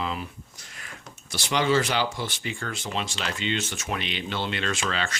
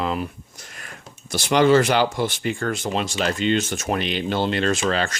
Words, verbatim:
Um, the Smuggler's Outpost speakers, the ones that I've used, the twenty-eight millimeters, are actually